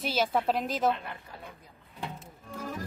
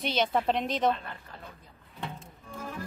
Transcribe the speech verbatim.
Sí, ya está prendido.